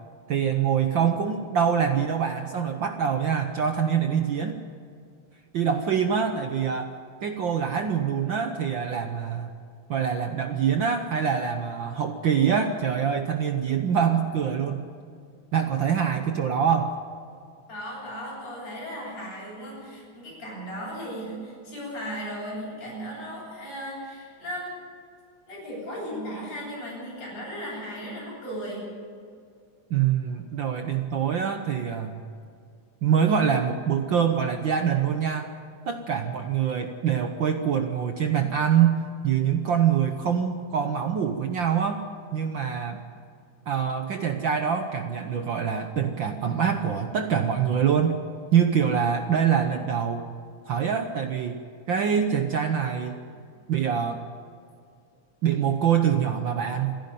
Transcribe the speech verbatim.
Thì ngồi không cũng đâu làm gì đâu bạn, xong rồi bắt đầu nha cho thanh niên để đi chiến. Đi đọc phim á, tại vì à, cái cô gái nùn nùn á thì à, làm à, gọi là làm đạo diễn á hay là làm à, hậu kỳ á, trời ơi thanh niên diễn mà mắc cười luôn. Bạn có thấy hài cái chỗ đó không? Đó đó, tôi thấy rất là hài đúng không? Những cái cảnh đó thì siêu hài rồi, những cảnh đó nó ờ, nó nó kiểu khó diễn tả ha, nhưng mà những cảnh đó rất là hài, rất là mắc cười. Ừm, rồi đến tối á, thì à, mới gọi là một bữa cơm gọi là gia đình luôn nha, tất cả mọi người đều quây quần ngồi trên bàn ăn như những con người không có máu mủ với nhau á, nhưng mà ờ, cái chàng trai đó cảm nhận được gọi là tình cảm ấm áp của tất cả mọi người luôn, như kiểu là đây là lần đầu thấy á, tại vì cái chàng trai này bị ờ, bị mồ côi từ nhỏ mà bạn.